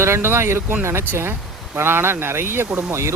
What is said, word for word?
ரெண்டு தான் இருக்கும்னு நினச்சேன். ஆனால் நிறைய குடும்பம் இரு